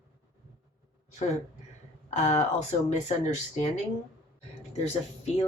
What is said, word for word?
uh, also misunderstanding. There's a feeling